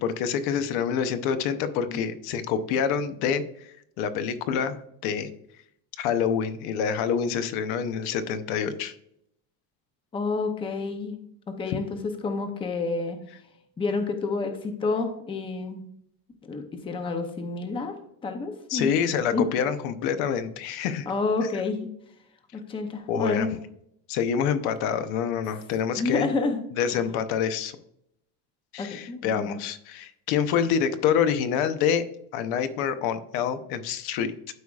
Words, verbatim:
¿Por qué sé que se estrenó en mil novecientos ochenta? Porque se copiaron de la película de Halloween y la de Halloween se estrenó en el setenta y ocho. Ok, ok, entonces como que vieron que tuvo éxito y hicieron algo similar, tal vez. Sí, Mm, se la mm. copiaron completamente. Ok, ochenta. Bueno, Bueno, seguimos empatados. No, no, no. Tenemos que desempatar eso. ok. Veamos. ¿Quién fue el director original de A Nightmare on Elm Street?